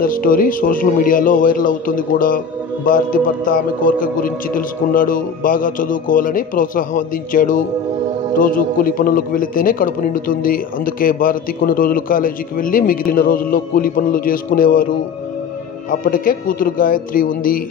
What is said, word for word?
Story social మీడియాలో viral అవుతుంది కూడా. భారతి భర్త ఆమె కోరిక గురించి తెలుసుకున్నాడు. బాగా చదువుకోవాలని ప్రోత్సాహం అందించాడు. రోజు కూలి పనులకు వెళితేనే కడుపు నిండుతుంది. అందుకే భారతి కొన్ని రోజులు కాలేజీకి వెళ్ళి మిగిలిన రోజుల్లో కూలి పనులు చేసుకునేవారు. అప్పటికే కూతురు గాయత్రి ఉంది.